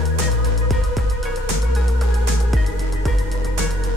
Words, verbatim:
(no speech)